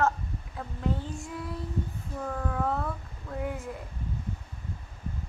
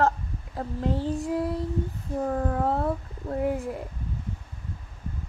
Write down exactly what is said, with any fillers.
Amazing frog. What is it?